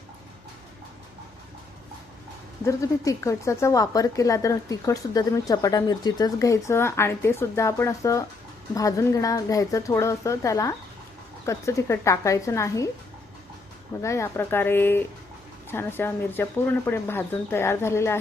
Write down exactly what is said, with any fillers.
जर तुम्ही तिखटचा वापर केला तर तिखटसुद्धा तुम्ही चपाटा मिरचीचंच घ्यायचं आणि ते सुद्धा आपण असं भाजून घेणार घ्यायचं थोडं असं, त्याला कच्चं तिखट टाकायचं नाही। बघा या प्रकारे छान अशा मिरच्या पूर्णपणे भाजून तयार झालेल्या आहेत।